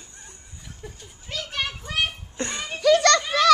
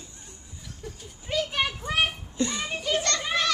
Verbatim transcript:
Speak it quick! He's a